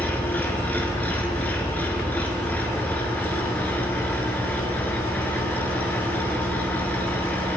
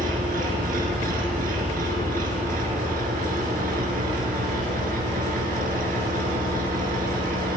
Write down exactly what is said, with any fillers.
(no speech)